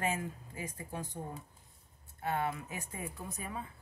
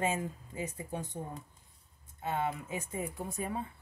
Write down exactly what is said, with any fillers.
Traen este con su um, este, ¿cómo se llama?